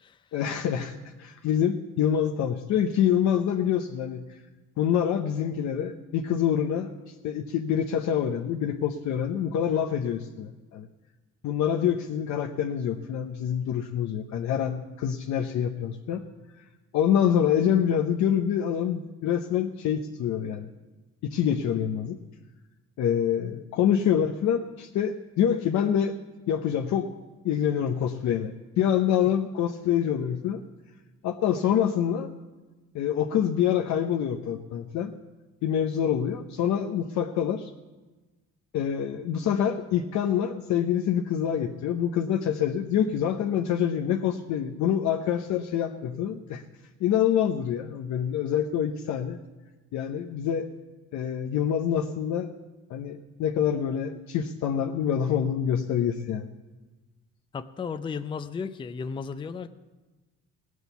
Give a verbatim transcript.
Bizim Yılmaz'ı tanıştırıyor ki Yılmaz da biliyorsun hani bunlara bizimkilere bir kız uğruna işte iki biri çaça öğrendi, biri cosplay öğrendi. Bu kadar laf ediyor üstüne. Hani bunlara diyor ki sizin karakteriniz yok falan, sizin duruşunuz yok. Hani her an kız için her şeyi yapıyorsunuz falan. Ondan sonra Ecem Cihat'ı görünce adam resmen şey tutuyor yani. İçi geçiyor Yılmaz'ın. Ee, konuşuyorlar falan. İşte diyor ki ben de yapacağım. Çok ilgileniyorum cosplay'le. Bir anda adam cosplayci oluyor falan. Hatta sonrasında e, o kız bir ara kayboluyor ortalıktan falan. Bir mevzular oluyor. Sonra mutfaktalar. E, bu sefer İlkan'la sevgilisi bir kız daha getiriyor. Bu kız da çaçacı. Diyor ki zaten ben çaçacıyım. Ne cosplay'i? Bunu arkadaşlar şey yaptı falan. İnanılmazdır ya o bölümde. Özellikle o iki sahne. Yani bize e, Yılmaz'ın aslında hani ne kadar böyle çift standartlı bir adam olduğunun göstergesi yani. Hatta orada Yılmaz diyor ki, Yılmaz'a diyorlar